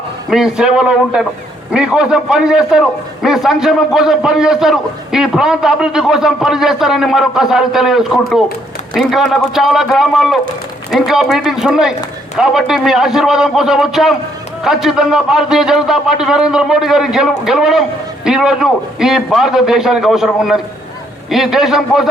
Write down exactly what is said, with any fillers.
మీ సేవలో ఉంటాను, మీకోసం పని చేస్తారు, మీ సంక్షేమం కోసం పని చేస్తారు, ఈ ప్రాంత అభివృద్ధి కోసం పని చేస్తారని మరొకసారి తెలియజేసుకుంటూ, ఇంకా నాకు చాలా గ్రామాల్లో ఇంకా మీటింగ్స్ ఉన్నాయి కాబట్టి మీ ఆశీర్వాదం కోసం వచ్చాం. ఖచ్చితంగా భారతీయ జనతా పార్టీ నరేంద్ర మోడీ గారి గెలవడం ఈరోజు ఈ భారతదేశానికి అవసరం ఉన్నది. ఈ దేశం కోసం